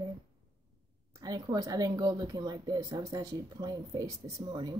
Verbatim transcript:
And of course, I didn't go looking like this. I was actually plain faced this morning.